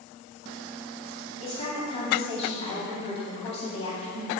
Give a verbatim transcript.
Is that the conversation I remembered from the course of the afternoon?